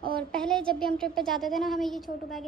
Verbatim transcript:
और पहले जब भी हम ट्रिप पे जाते थे ना, हमें ये छोटू बैग